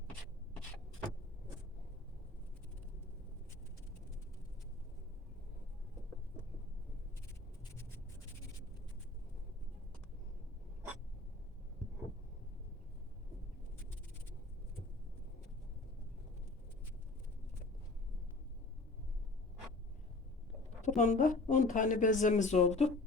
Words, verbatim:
Toplamda on tane bezemiz oldu.